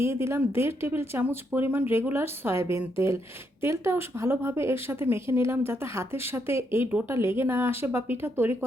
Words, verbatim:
দিয়ে দিলাম দেড় টেবিল চামচ পরিমাণ রেগুলার সয়াবিন তেল। তেলটাও ভালোভাবে এর সাথে মেখে নিলাম যাতে হাতের সাথে এই ডোটা লেগে না আসে বা পিঠা তৈরি